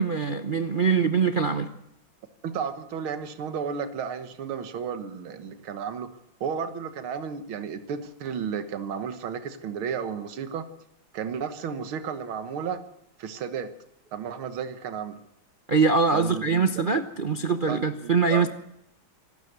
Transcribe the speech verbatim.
مين مين اللي مين اللي كان عامله؟ انت على طول تقول لي عين شنوده، اقول لك لا، عين شنوده مش هو اللي كان عامله، هو برضه اللي كان عامل يعني التتر اللي كان معمول في ملاك اسكندريه او الموسيقى كان نفس الموسيقى اللي معموله في السادات لما احمد زكي كان عامله. هي اه قصدك كان ايام السادات، الموسيقى بتاعت اللي كانت في فيلم ايام السادات.